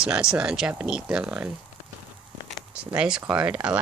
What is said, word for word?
It's not, it's not in Japanese, never mind. It's a nice card. I like